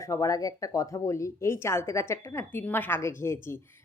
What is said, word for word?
সবার আগে একটা কথা বলি, এই চালতের আচারটা না তিন মাস আগে খেয়েছি,